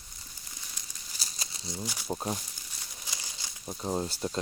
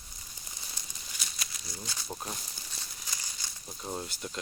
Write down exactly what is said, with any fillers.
Ну, пока, пока ось така